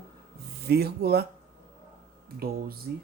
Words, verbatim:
vírgula doze